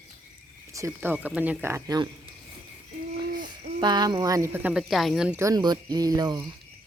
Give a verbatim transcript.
สืบต่อกับบรรยากาศเนาะป้าเมื่อวานนี่เพิ่นกันไปจ่ายเงินจนเบิดลีโล